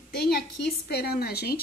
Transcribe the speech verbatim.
tem aqui esperando a gente